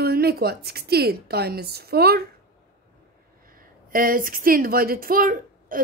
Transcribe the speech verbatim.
will make what? sixteen times four. Uh, sixteen divided four.